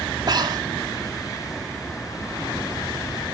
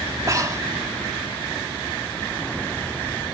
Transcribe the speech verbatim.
(no speech)